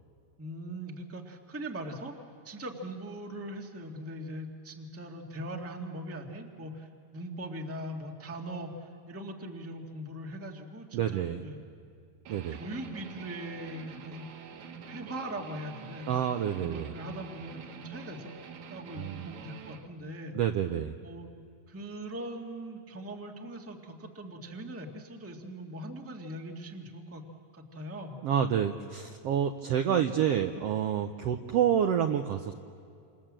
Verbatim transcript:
음 그러니까 흔히 말해서 진짜 공부를 했어요. 근데 이제 진짜로 대화를 하는 법이 아닌 뭐 문법이나 뭐 단어 이런 것들 위주로 공부를 해 가지고 진짜 네네. 그 네네. 교육 위주의 어떤 회화라고 해야 되나요? 아 그런 네네네. 것들을 하다 보면 쪼끔 차이가 있었다고 보면 될 음. 것 같은데 네네네. 어 그런 경험을 통해서 겪었던 뭐 재밌는 에피소드가 있으면 뭐 한두 가지 이야기해 주시면 좋을 것 같아요. 아 네. 어 제가 이제 어 교토를 한번 갔었